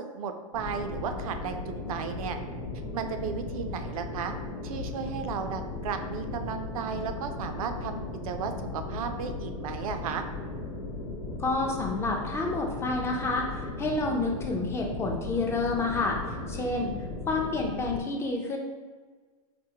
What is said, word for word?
กหมดไฟหรือว่าขาดแรงจูงใจเนี่ยมันจะมีวิธีไหนล่ะคะที่ช่วยให้เรานะกลับมีกำลังใจแล้วก็สามารถทำกิจวัตรสุขภาพได้อีกไหมอะคะก็สำหรับถ้าหมดไฟนะคะให้ลองนึกถึงเหตุผลที่เริ่มอะค่ะเช่นความเปลี่ยนแปลงที่ดีขึ้น